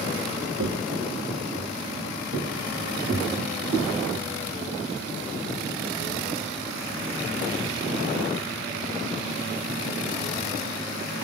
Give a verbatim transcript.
(no speech)